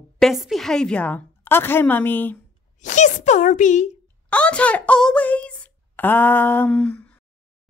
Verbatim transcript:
Best behavior. Okay, Mummy. Yes, Barbie. Aren't I always? Um...